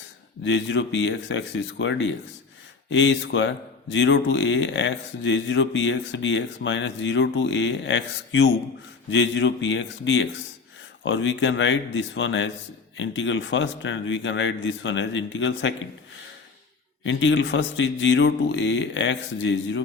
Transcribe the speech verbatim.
J zero P x x square D x A square zero to A x J zero P x D x minus zero to A x cube J zero P x D x, or we can write this one as integral first and we can write this one as integral second. Integral first is zero to a x j zero